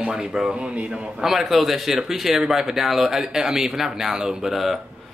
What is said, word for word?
money, bro. I don't need no more. I'm about to close that shit. Appreciate everybody for downloading. I, I mean, for not for downloading, but uh,